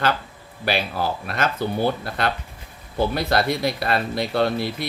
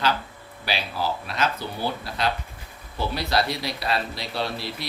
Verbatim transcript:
ครับแบ่งออกนะครับสมมุตินะครับผมไม่สาธิตในการในกรณีที่